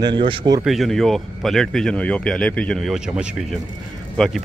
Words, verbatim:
यो शकोर पेजन, यो plate पेजन, यो प्याले पेजन, यो चम्मच पेजन, बाकी